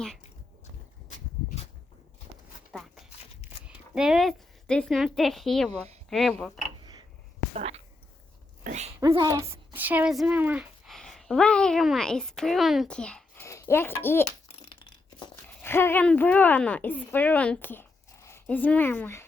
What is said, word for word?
Так. Дивитись на тих рибок. рибок. Ми зараз ще візьмемо Вайрома із Спрунки, як і Хоранброну із Спрунки. Візьмемо.